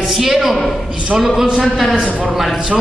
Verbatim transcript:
hicieron y solo con Santana se formalizó